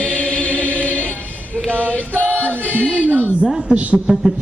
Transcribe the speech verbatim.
Затишку та тепло.